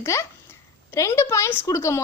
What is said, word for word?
ரெண்டு பாயிண்ட்ஸ் கொடுக்கும்